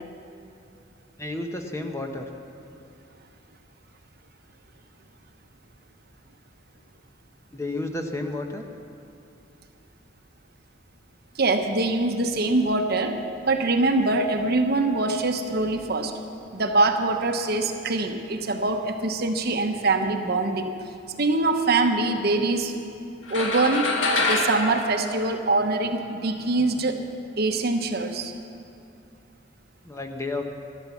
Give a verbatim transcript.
and use the same water. They use the same water. Yes, they use the same water, but remember everyone washes thoroughly first. The bath water says clean. It's about efficiency and family bonding. Speaking of family, there is Odon, the summer festival honoring deceased essentials. Like day of